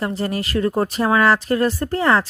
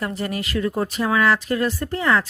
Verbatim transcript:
Welcome জানিয়ে শুরু করছি আমার আজকের রেসিপি। আজকে